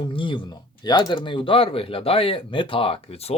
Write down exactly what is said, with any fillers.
Сумнівно. Ядерний удар виглядає не так.